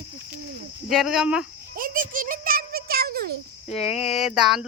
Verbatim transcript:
జరగమ్మా ఏ దాంట్లో